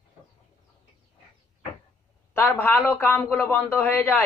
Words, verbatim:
তার ভালো কামগুলো বন্ধ হয়ে যায়।